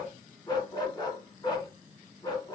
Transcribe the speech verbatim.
(no speech)